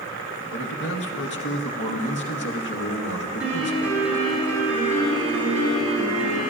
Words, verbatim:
And it depends for its truth upon the instance of its role of